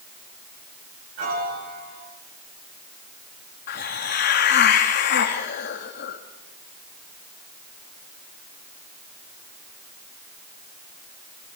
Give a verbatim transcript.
(no speech)